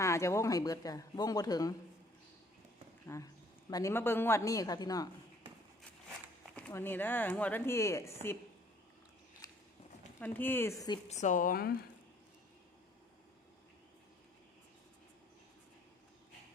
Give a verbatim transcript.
อ่าจะวงให้เบิดจ้ะวงบ่ถึงอ่ะบัดนี้มาเบิ่งงวดนี้ค่ะพี่น้องวันนี้นะงวดวันที่สิบวันที่สิบสอง